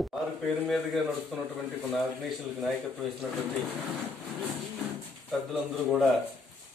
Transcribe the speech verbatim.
వారి పేరు మీదుగా నడుస్తున్నటువంటి కొన్ని ఆర్గనైజేషన్లకు నాయకత్వం వేసినటువంటి పెద్దలందరూ కూడా